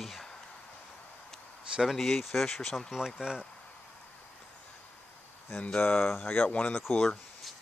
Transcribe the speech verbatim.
seventy-eight fish or something like that. And uh, I got one in the cooler.